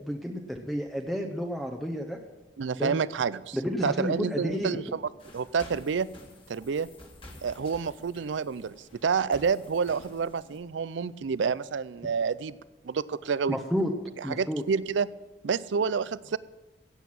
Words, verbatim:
وبين كلمه تربيه اداه بلغه عربيه ده انا فاهمك حاجه بس ده بيدرس عشان يكون اديب. هو بتاع تربيه تربيه هو المفروض ان هو يبقى مدرس. بتاع اداب هو لو اخد الاربع سنين هو ممكن يبقى مثلا اديب مدقق لغوي مفروض حاجات مفروض. كتير كده. بس هو لو اخد